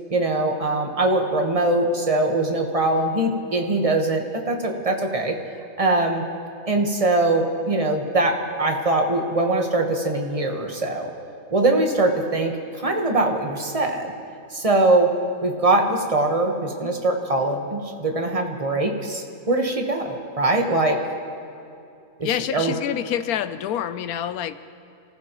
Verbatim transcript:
You know, um, I work remote, so it was no problem. He and he doesn't, but that's o that's okay. Um, and so, you know, that I thought we I wanna start this in a year or so. Well, then we start to think kind of about what you said. So, we've got this daughter who's gonna start college, they're gonna have breaks. Where does she go, right? Like, is Yeah, she she are she's we gonna be kicked out of the dorm, you know, like